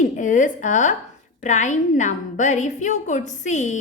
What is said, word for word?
is a prime number. If you could see